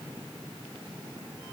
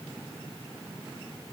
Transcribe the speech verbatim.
(no speech)